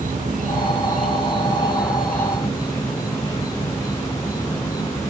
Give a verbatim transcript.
(no speech)